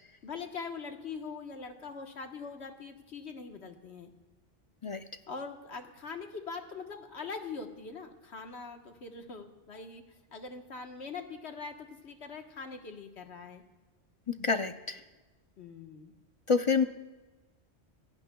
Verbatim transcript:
भले चाहे वो लड़की हो या लड़का हो, शादी हो जाती है तो चीज़ें नहीं बदलते हैं। राइट। और अ, खाने की बात तो मतलब अलग ही होती है ना, खाना तो फिर भाई अगर इंसान मेहनत भी कर रहा है तो किस लिए कर रहा है? खाने के लिए कर रहा है। करेक्ट। हुँ। तो फिर